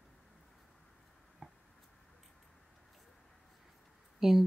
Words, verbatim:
In